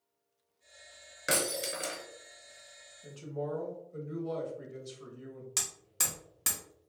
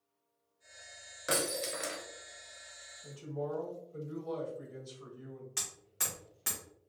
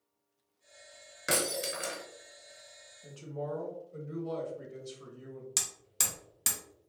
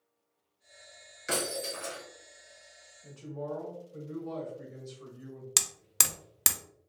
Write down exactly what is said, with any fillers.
And tomorrow, a new life begins for you and